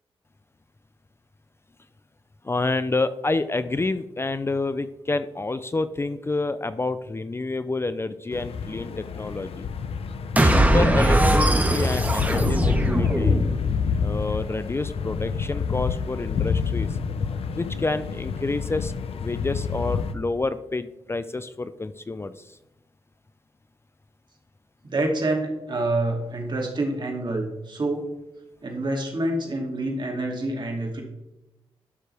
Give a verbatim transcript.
And uh, I agree, and uh, we can also think uh, about renewable energy and clean technology better electricity and energy security, uh, reduce production costs for industries, which can increases wages or lower pay prices for consumers. That's an uh, interesting angle. So, investments in green energy and efficiency